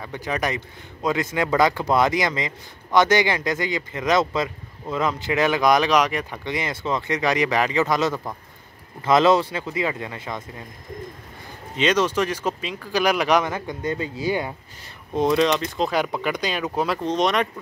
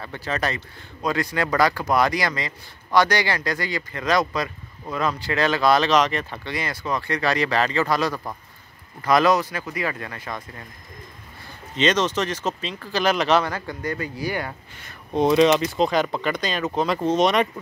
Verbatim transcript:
बच्चा टाइप, और इसने बड़ा खपा दिया हमें। आधे घंटे से ये फिर रहा है ऊपर और हम छिड़े लगा लगा के थक गए हैं इसको। आखिरकार ये बैठ गया, उठा लो तपा, उठा लो, उसने खुद ही हट जाना शासिर ने। ये दोस्तों जिसको पिंक कलर लगा हुआ है ना कंधे पे, ये है। और अब इसको खैर पकड़ते हैं, रुको मैं वो ना